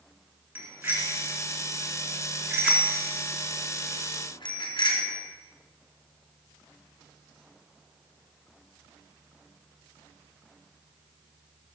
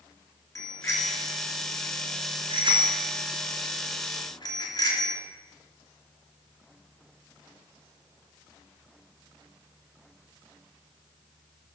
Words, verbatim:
(no speech)